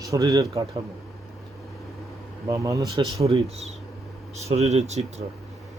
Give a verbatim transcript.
শরীরের কাঠামো বা মানুষের শরীর শরীরের চিত্র